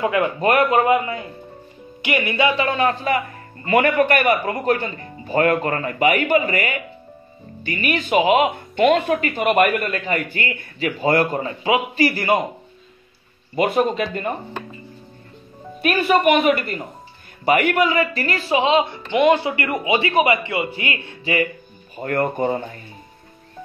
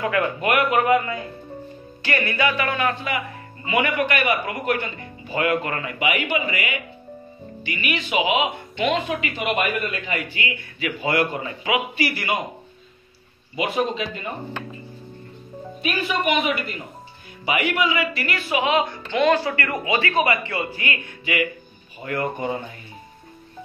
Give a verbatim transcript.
ପକାଇବାର ଭୟ କରବାର ନାହିଁ। କିଏ ନିନ୍ଦା ତାଳନା ଆସିଲା ମନେ ପକାଇବାର ପ୍ରଭୁ କହିଛନ୍ତି ଭୟ କର ନାହିଁ। ବାଇବଲରେ ତିନିଶହ ପଞ୍ଚଷଠି ଥର ବାଇବଲରେ ଲେଖା ହେଇଛି ଯେ ଭୟ କର ନାହିଁ। ପ୍ରତିଦିନ ବର୍ଷକୁ କେତେ ଦିନ? ତିନିଶହ ପଞ୍ଚଷଠି ଦିନ। ବାଇବଲରେ ତିନିଶହ ପଞ୍ଚଷଠି ରୁ ଅଧିକ ବାକ୍ୟ ଅଛି ଯେ ଭୟ କର ନାହିଁ।